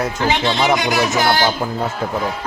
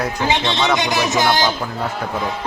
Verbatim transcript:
છે કે અમારા પૂર્વજોના પાપોને નષ્ટ કરો.